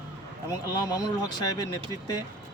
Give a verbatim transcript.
এবং আল্লামা মামুনুল হক সাহেবের নেতৃত্বে